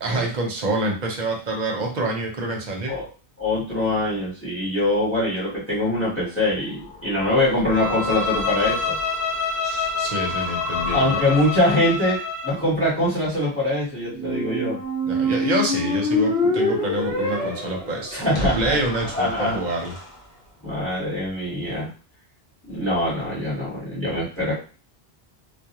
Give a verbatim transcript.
Ay, consola, en P C va a tardar otro año, yo creo que en salir. O- otro año, sí. Yo, bueno, yo lo que tengo es una P C y, y no me voy a comprar una consola solo para eso. Sí, sí, entendible. Aunque mucha gente va a comprar consolas solo para eso, ya te lo digo yo. No, yo, yo sí, yo sí tengo planeado comprar una consola para eso. Un Play o una Xbox para jugarlo. Madre mía. No, no, yo no, yo me espero.